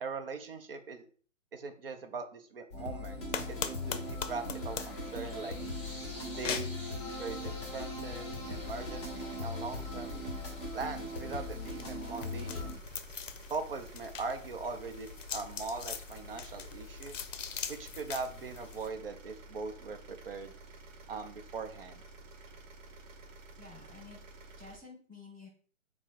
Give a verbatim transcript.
A relationship is isn't just about the sweet moments. It's includes the practical concern like dates, shared expenses, emergencies, and long-term plans without a decent foundation. Couples may argue over the uh, smallest financial issues, which could have been avoided if both were prepared um, beforehand. Yeah, and it doesn't mean you